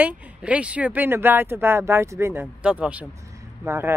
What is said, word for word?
Regisseur binnen, buiten, buiten, binnen. Dat was hem. Maar... Uh,